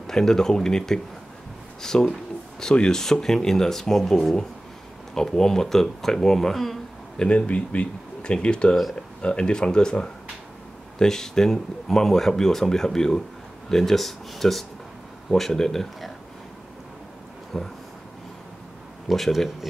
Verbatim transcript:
tender the whole guinea pig. So, so you soak him in a small bowl of warm water, quite warm, uh, mm. and then we, we can give the uh, antifungus. Uh. Then, sh then mom will help you or somebody help you. Then just just wash like that. Uh. Yeah. Uh, wash like that.